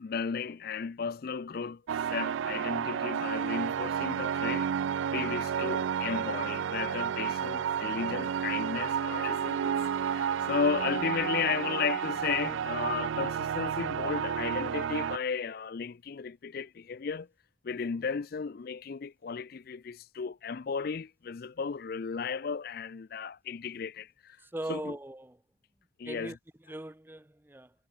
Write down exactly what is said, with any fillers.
building, and personal growth self identity by reinforcing the trait we wish to embody, whether patience, diligence, kindness, or resilience. So ultimately, I would like to say uh, consistency mold identity by uh, linking repeated behavior with intention, making the quality we wish to embody visible, reliable, and uh, integrated. So, So, can yes, you conclude? Uh, yeah.